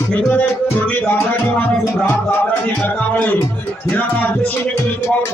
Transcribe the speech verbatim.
पूर्वी दादाजी महाराज राम दादाजी लकावळे यांना अध्यक्षीने